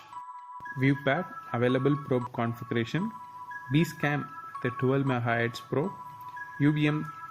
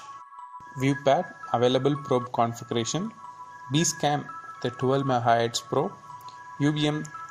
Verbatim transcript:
ViewPad available probe configuration, B-Scan with a twelve megahertz probe, U V M